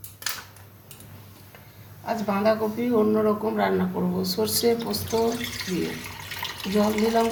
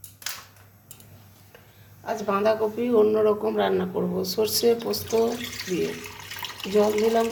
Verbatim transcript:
আজ বাঁধাকপি অন্যরকম রান্না করব, সর্ষে পোস্ত দিয়ে। জল দিলাম